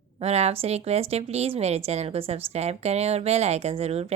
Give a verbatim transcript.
और आपसे रिक्वेस्ट है प्लीज़ मेरे चैनल को सब्सक्राइब करें और बेल आइकन ज़रूर